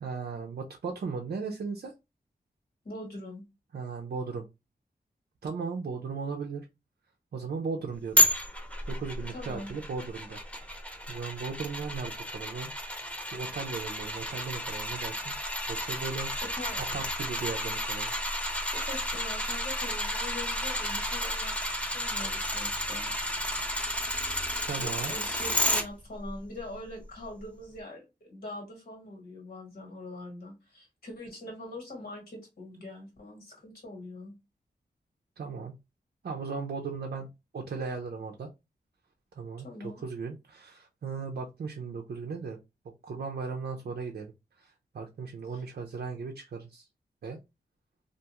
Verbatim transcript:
Ha, Bat Batum mu? Neresin sen? Bodrum. Ha, Bodrum. Tamam, Bodrum olabilir. O zaman Bodrum diyorum. dokuz günlük Tamam. tatili Bodrum'da. O zaman Bodrum'dan nerede kalalım? Bir otel verelim. Otelde mi kalalım? Ne dersin? Yoksa böyle Otel. atak gibi bir yerde mi kalalım? Çok hoşçakalın. Altında kalın. Böyle yolda olmak. Bilmiyorum sonuçta. Tamam. Alışveriş hayat falan. Bir de öyle kaldığımız yer dağda falan oluyor bazen oralarda. Köy içinde falan olursa market bul gel falan sıkıntı oluyor. Tamam. Tamam, o zaman Bodrum'da ben otel ayarlarım orada. Tamam. Tamam. dokuz gün. Ee, baktım şimdi dokuz güne de o Kurban Bayramı'ndan sonra gidelim. Baktım şimdi on üç Haziran gibi çıkarız. Ve